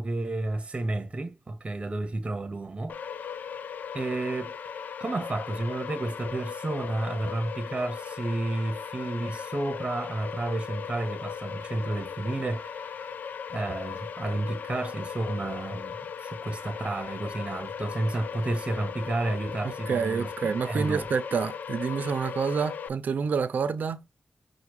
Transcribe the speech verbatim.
che a sei metri, ok, da dove si trova l'uomo. E come ha fatto secondo te questa persona ad arrampicarsi fin lì sopra alla trave centrale che passa nel centro del fienile, eh, ad impiccarsi insomma su questa trave così in alto, senza potersi arrampicare e aiutarsi Ok, con uno ok, ma quindi spinello? aspetta, dimmi solo una cosa, quanto è lunga la corda?